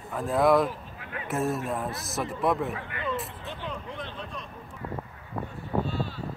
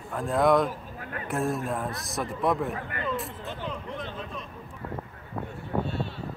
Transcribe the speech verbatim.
Andrea getting uh, so the bubble.